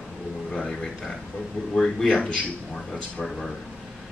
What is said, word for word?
We'll evaluate that. But we we have to shoot more. That's part of our